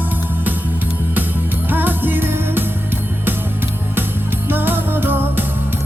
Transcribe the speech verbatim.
바뀌는 너무도